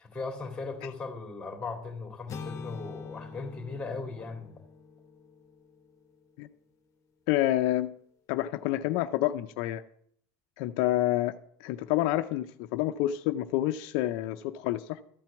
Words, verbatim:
في اصلا فئرة بتوصل أربعة طن وخمسة طن واحجام كبيرة قوي يعني. آه، طب احنا كنا اتكلمنا عن الفضاء من شوية. انت انت طبعا عارف ان الفضاء ما فيهوش ما فيهوش آه، صوت خالص، صح؟